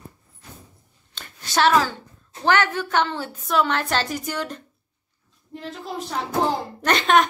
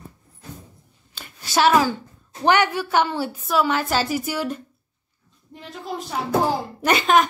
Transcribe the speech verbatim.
Sharon, why have you come with so much attitude? Nimetoka ushago.